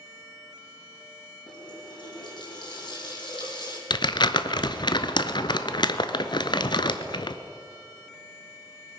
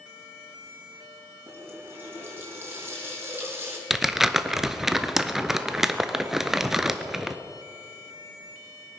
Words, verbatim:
(no speech)